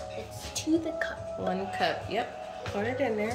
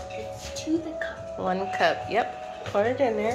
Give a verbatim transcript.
It's to the cup. One cup, yep. Pour it in there.